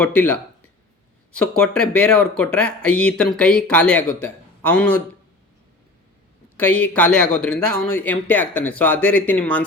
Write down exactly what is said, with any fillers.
ಕೊಟ್ಟಿಲ್ಲ. ಸೊ ಕೊಟ್ಟರೆ ಬೇರೆಯವ್ರಿಗೆ ಕೊಟ್ಟರೆ ಈತನ ಕೈ ಖಾಲಿ ಆಗುತ್ತೆ, ಅವನು ಕೈ ಖಾಲಿ ಆಗೋದ್ರಿಂದ ಅವನು ಎಂಟಿ ಆಗ್ತಾನೆ. ಸೊ ಅದೇ ರೀತಿ ನಿಮ್ಮ